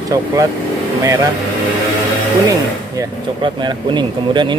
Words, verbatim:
coklat merah kuning ya, coklat merah kuning. Kemudian ini